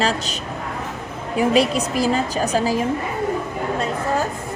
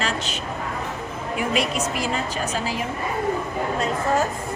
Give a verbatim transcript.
Spinach. Yung baked spinach, asan na yun? May sauce.